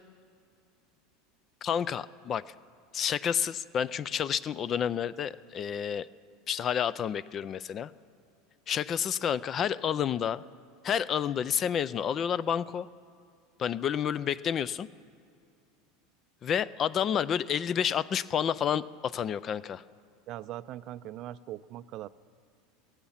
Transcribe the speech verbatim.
Kanka bak, şakasız. Ben çünkü çalıştım o dönemlerde. Ee, işte hala atamı bekliyorum mesela. Şakasız kanka, her alımda her alımda lise mezunu alıyorlar banko. Hani bölüm bölüm beklemiyorsun. Ve adamlar böyle elli beş altmış puanla falan atanıyor kanka. Ya zaten kanka üniversite okumak kadar